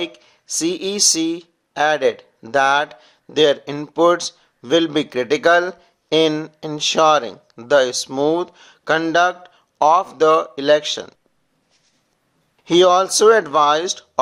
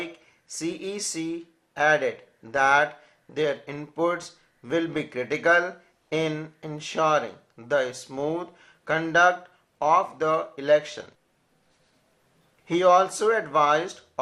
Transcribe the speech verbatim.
C E C added that their inputs will be critical in ensuring the smooth conduct of the election. He also advised